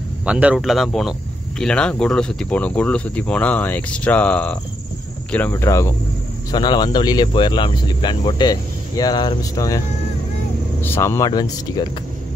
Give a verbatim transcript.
வந்த ரூட்டில் தான் போகணும், இல்லைனா குடலை சுற்றி போகணும். குடலை சுற்றி போனால் எக்ஸ்ட்ரா கிலோமீட்டர் ஆகும். ஸோ அதனால் வந்த வழியிலே போயிடலாம் அப்படின்னு சொல்லி பிளான் போட்டு ஏற ஆரம்பிச்சிட்டோங்க. செம்ம அட்வான்ஸ் இருக்குது.